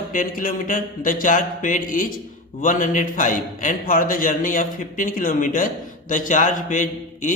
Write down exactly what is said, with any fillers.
ten kilometers, the charge paid is one hundred five, and for the journey of fifteen kilometers, the charge paid is